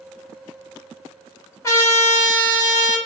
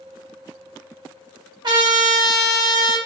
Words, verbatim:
(no speech)